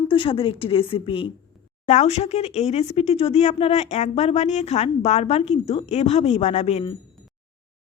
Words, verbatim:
স্বাদের একটি রেসিপি। লাউ শাকের এই রেসিপিটি যদি আপনারা একবার বানিয়ে খান বারবার কিন্তু এভাবেই বানাবেন।